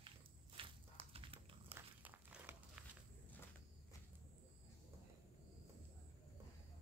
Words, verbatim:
(no speech)